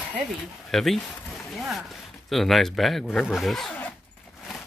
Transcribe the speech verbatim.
Heavy. Heavy? Yeah. It's in a nice bag, whatever it is.